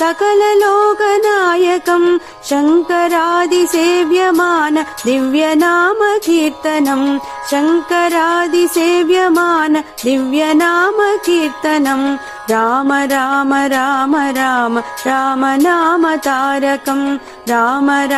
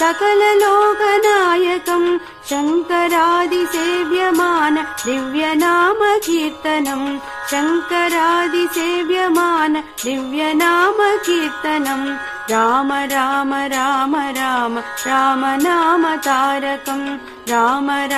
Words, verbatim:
सकललोकनायकं शङ्करादिसेव्यमान दिव्यनामकीर्तनं शङ्करादिसेव्यमान दिव्यनामकीर्तनं राम राम राम राम राम नाम तारकं राम राम